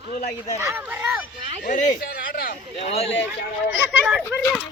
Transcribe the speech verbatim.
cool ಆಗಿದ್ದಾರೆ